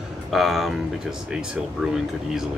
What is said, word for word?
um, because Ace Hill Brewing could easily